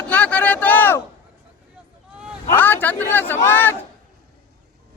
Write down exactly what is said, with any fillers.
કરે તો આ ક્ષત્રિય સમાજ